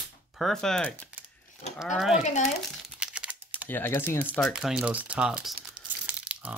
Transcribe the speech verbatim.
Perfect. All I'm right. Organized. Yeah, I guess you can start cutting those tops. Um,